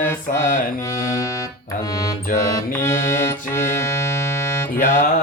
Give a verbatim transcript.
सानी अंजनीची या